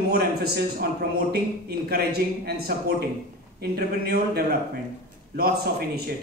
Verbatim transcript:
more emphasis on promoting, encouraging and supporting entrepreneurial development. Lots of initiatives.